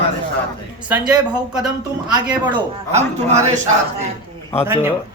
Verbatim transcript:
संजय भाऊ कदम तुम आगे बढ़ो, हम तुम्हारे साथ हैं। धन्यवाद।